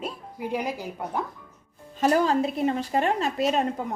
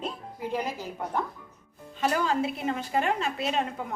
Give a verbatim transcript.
వీడియోలోకి వెళ్ళిపోదాం. హలో అందరికీ నమస్కారం. నా పేరు అనుపమ.